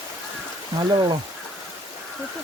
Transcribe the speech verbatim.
നല്ല വെള്ളം.